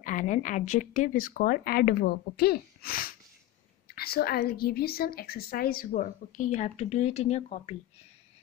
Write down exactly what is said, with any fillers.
and an adjective is called adverb. Okay, so I will give you some exercise work. Okay, you have to do it in your copy.